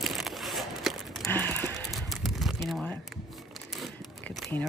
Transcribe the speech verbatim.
You know what? Good peanut